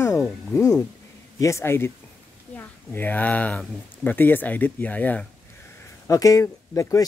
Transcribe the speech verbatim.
Wow, good. Yes, I did. Yeah. Yeah. Berarti yes, I did. Ya, yeah, ya. Yeah. Okay, the question